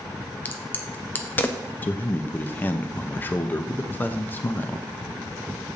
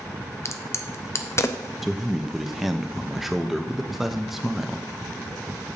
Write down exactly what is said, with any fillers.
So Henry put his hand upon my shoulder with a pleasant smile.